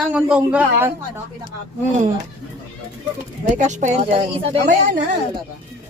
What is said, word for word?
Ang bongga ah. Hmm. May cash pa yan dyan. Mamaya na.